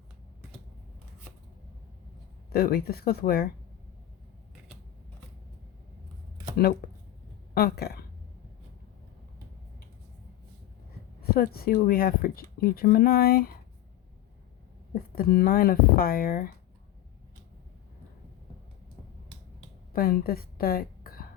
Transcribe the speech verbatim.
So wait, this goes where? Nope. Okay. So let's see what we have for you, Gemini. It's the Nine of Fire. But in this deck,